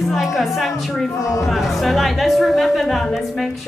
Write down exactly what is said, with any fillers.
It's like a sanctuary for all that. So like, let's remember that. Let's make sure.